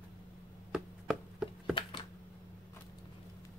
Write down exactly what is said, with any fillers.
(no speech)